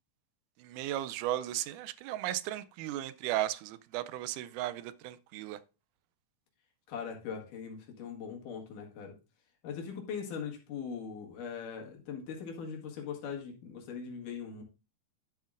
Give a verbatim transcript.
Em meio aos jogos, assim, acho que ele é o mais tranquilo, entre aspas, o que dá pra você viver uma vida tranquila. Cara, pior que aí você tem um bom ponto, né, cara? Mas eu fico pensando, tipo, é, tem tem essa questão de você gostar de, gostaria de viver em um